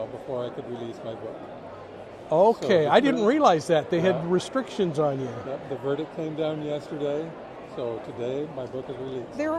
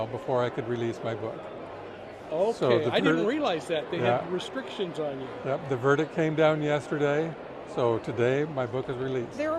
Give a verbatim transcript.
before I could release my book. Okay, so I didn't realize that. They yeah. had restrictions on you. Yep. The verdict came down yesterday, so today my book is released. There